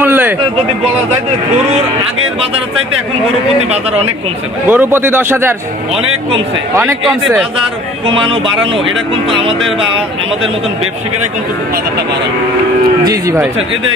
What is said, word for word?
যদি বলা যায় যে গরুর আগের বাজারের চাইতে এখন গরু প্রতি বাজার অনেক কমছে, গরু প্রতি দশ হাজার অনেক কমছে, অনেক কমছে। বাজার কমানো বাড়ানো এটা কিন্তু আমাদের বা আমাদের মতন ব্যবসায়ীরাই কিন্তু বাজারটা বাড়ায়। জি জি ভাই।